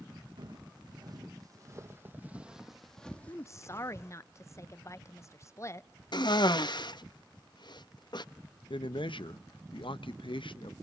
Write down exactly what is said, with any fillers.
I'm sorry not to say goodbye to Mister Split. In a measure, the occupation of